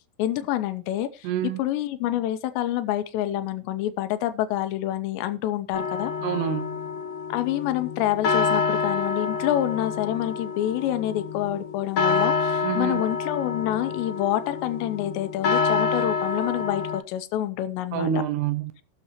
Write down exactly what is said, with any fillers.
ఎందుకు అనంటే, హ్మ్. ఇప్పుడు ఈ మన వేసవికాలంలో బయటికి వెళ్ళామనుకోండి, ఈ వడదెబ్బ గాలులు అని అంటూ ఉంటారు కదా! అవునవును. అవి మనం ట్రావెల్ చేసినప్పుడు కానివ్వండి, ఇంట్లో ఉన్నా సరే మనకి వేడి అనేది ఎక్కువ పడిపోవడం వల్ల, మన హుహు. ఒంట్లో ఉన్న ఈ వాటర్ కంటెంట్ ఏదైతే ఉందో చెమట రూపంలో మనకు బయటకొచ్చేస్తూ ఉంటుందనమాట. అవునవునవును.